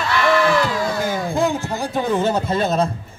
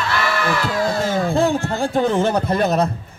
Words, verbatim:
오케이. 콩 작은 쪽으로 우리 한번 달려가라.